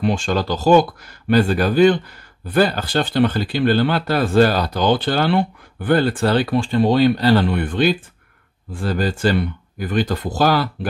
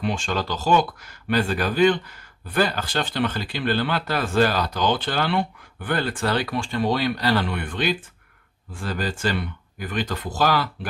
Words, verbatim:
כמו שולט רחוק, מזג האוויר, ועכשיו שאתם מחליקים ללמטה זה ההתראות שלנו, ולצערי כמו שאתם רואים אין לנו עברית, זה בעצם עברית הפוכה,